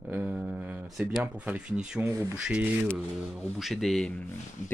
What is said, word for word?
Euh, c'est bien pour faire les finitions, reboucher, euh, reboucher des, des